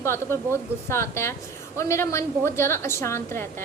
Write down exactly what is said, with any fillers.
बातों पर बहुत गुस्सा आता है और मेरा मन बहुत ज़्यादा अशांत रहता है।